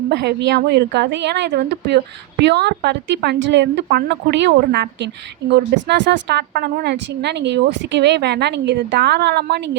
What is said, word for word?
ரொம்ப ஹெவியாகவும் இருக்காது. ஏன்னா இது வந்து பியூ பியூர் பருத்தி பஞ்சுலேருந்து பண்ணக்கூடிய ஒரு நாப்கின். நீங்கள் ஒரு பிஸ்னஸாக ஸ்டார்ட் பண்ணணும்னு நினச்சிங்கன்னா நீங்கள் யோசிக்கவே வேண்டாம். நீங்கள் இதை தாராளமாக நீங்கள்